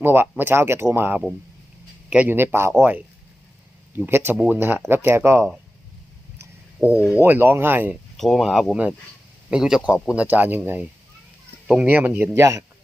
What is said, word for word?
เมื่อวะเมื่อเช้าแกโทรมาหาผมแกอยู่ในป่าอ้อยอยู่เพชรบูรณ์นะฮะแล้วแกก็โอ้โหร้องไห้โทรมาหาผมเนี่ยไม่รู้จะขอบคุณอาจารย์ยังไงตรงนี้มันเห็นยาก